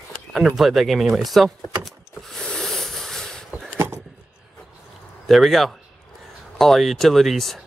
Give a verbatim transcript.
I never played that game anyway, so. There we go. All our utilities